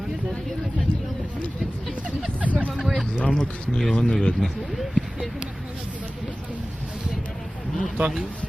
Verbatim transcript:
Замок, ну його не видно. Ну так.